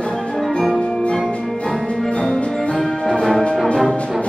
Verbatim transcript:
(no speech)